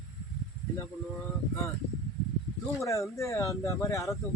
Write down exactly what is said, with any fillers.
என்ன பண்ணுவோம், ஆ தூங்குற வந்து அந்த மாதிரி அரை தூக்கம்